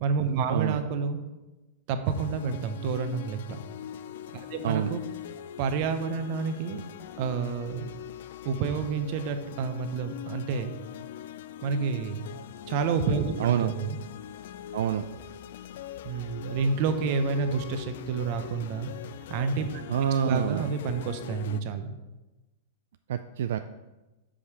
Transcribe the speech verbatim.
మనము హ్మ్. అవును. మామిడాకులు తప్పకుండా పెడతాం తోరణం లెక్క. అది మనకు అవును. పర్యావరణానికి ఆహ్, ఉపయోగించేటట్ ఆహ్, మతలబ్ అంటే మనకి చాలా అవును. ఉపయోగపడుతుంది. అవును. హ్మ్. ఇంట్లోకి ఏవైనా దుష్ట శక్తులు రాకుండా యాంటీ బ్యాక్టీరియల్స్‌లాగా ఆ! అవి పనికొస్తాయండి చాలా. ఖచ్చితంగా.